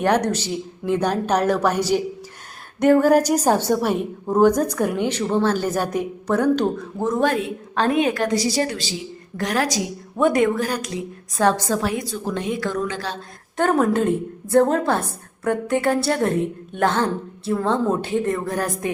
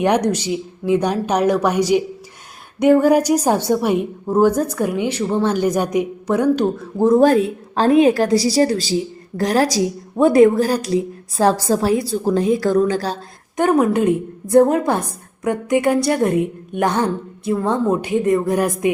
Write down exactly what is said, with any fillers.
या दिवशी निदान टाळलं पाहिजे. देवघराची साफसफाई रोजच करणे शुभ मानले जाते, परंतु गुरुवारी आणि एकादशीच्या दिवशी घराची व देवघरातली साफसफाई चुकूनही करू नका. तर मंडळी, जवळपास प्रत्येकांच्या घरी लहान किंवा मोठे देवघर असते.